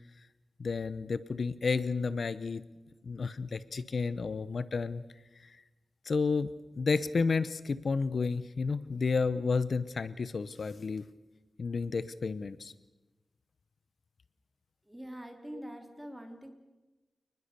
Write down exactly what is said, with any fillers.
Then they're putting eggs in the Maggie, like chicken or mutton. So the experiments keep on going. You know, they are worse than scientists also, I believe, in doing the experiments. Yeah, I think that's the one thing